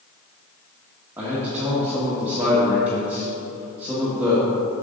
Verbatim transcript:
I had to tell him some of the side arrangements, some of the